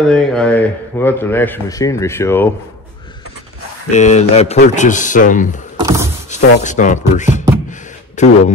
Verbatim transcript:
Thing I went to the National Machinery Show and I purchased some stalk stompers, two of them.